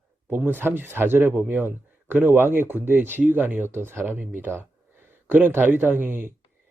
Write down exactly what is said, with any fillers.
본문 삼십사 절에 보면 그는 왕의 군대의 지휘관이었던 사람입니다. 그는 다윗 왕이